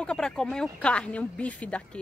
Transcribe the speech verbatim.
Para comer um carne, um bife daqui.